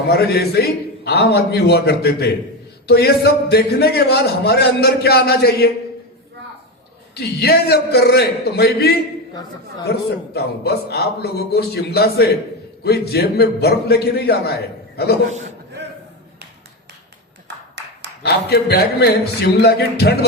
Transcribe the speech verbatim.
हमारे जैसे ही आम आदमी हुआ करते थे। तो ये सब देखने के बाद हमारे अंदर क्या आना चाहिए कि ये जब कर रहे तो मैं भी कर सकता, कर सकता हूं। बस आप लोगों को शिमला से कोई जेब में बर्फ लेके नहीं जाना है। हेलो, आपके बैग में शिमला की ठंड